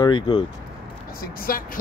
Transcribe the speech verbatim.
Very good. That's exactly